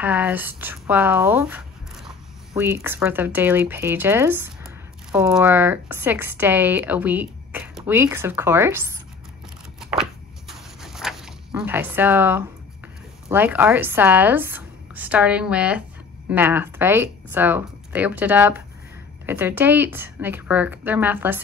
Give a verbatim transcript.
has twelve weeks worth of daily pages for six day a week weeks, of course. Okay, so like Art says, starting with math, right? So they opened it up, write their date, and they could work their math lesson